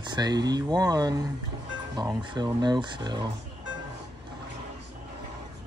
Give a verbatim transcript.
It's eighty-one, long fill, no fill.